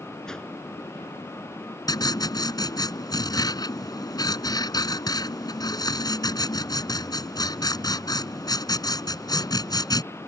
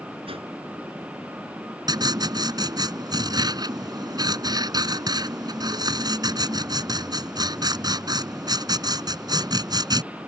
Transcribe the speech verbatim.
(no speech)